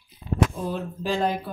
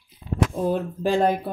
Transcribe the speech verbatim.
और bell icon